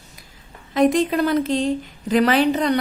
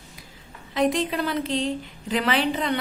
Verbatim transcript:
అయితే ఇక్కడ మనకి రిమైండర్ అన్న